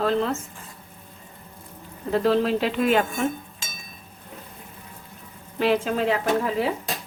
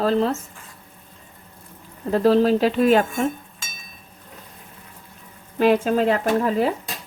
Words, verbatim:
Almost आता दोन मिनटं ठेवूया आपण. मग याच्यामध्ये आपण घालूया